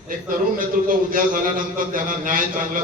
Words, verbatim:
एक तरुण नेतृत्व उद्या झाल्यानंतर त्यांना न्याय चांगला